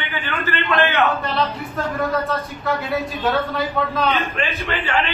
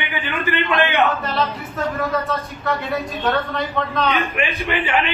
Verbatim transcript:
जरूरत नहीं पड़ेगा त्याला ख्रिस्त विरोधाचा शिक्का घेण्याची गरज नाही पडणार।